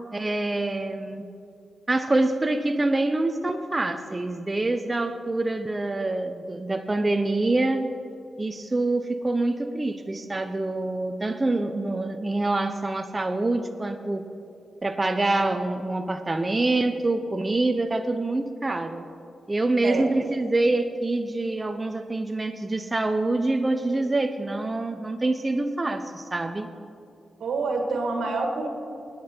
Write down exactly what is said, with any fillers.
É, as coisas por aqui também não estão fáceis. Desde a altura da, da pandemia, isso ficou muito crítico. O Estado, tanto no, no- em relação à saúde, quanto para pagar um, um apartamento, comida, está tudo muito caro. Eu mesmo É, precisei aqui de alguns atendimentos de saúde e vou te dizer que não, não tem sido fácil, sabe? ou eu tenho a maior